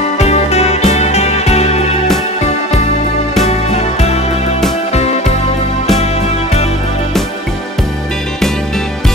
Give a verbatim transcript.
(no speech)